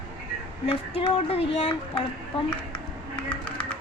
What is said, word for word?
ലെഫ്റ്റിലോട്ട് തിരിയാൻ എളുപ്പം